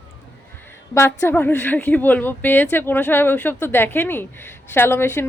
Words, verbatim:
বাচ্চা মানুষ আর কি বলবো, পেয়েছে কোনো সময় ওইসব তো দেখেনি, শ্যালো মেশিন